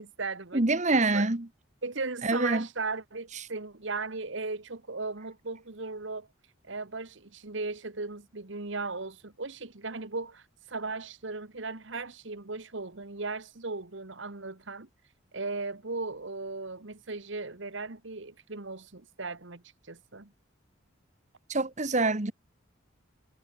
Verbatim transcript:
isterdim Değil açıkçası. mi? Bütün Evet. savaşlar bitsin. Yani e, çok e, mutlu, huzurlu, e, barış içinde yaşadığımız bir dünya olsun. O şekilde hani bu savaşların falan her şeyin boş olduğunu, yersiz olduğunu anlatan e, bu e, mesajı veren bir film olsun isterdim açıkçası. Çok güzel.